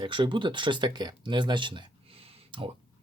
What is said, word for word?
Якщо і буде, то щось таке, незначне. От.